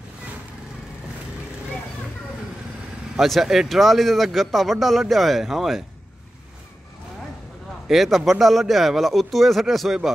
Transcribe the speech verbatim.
अच्छा ये ट्राली का गत्ता वड्डा लड्या है। हाँ ये तो वड्डा लड्या है वाला उतू सटे सोएबा